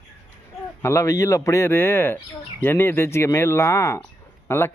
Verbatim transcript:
நல்லா வெயில் அப்படியே இரு. எண்ணெயை தேய்ச்சிக்க மேலாம் நல்லா